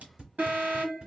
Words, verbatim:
(no speech)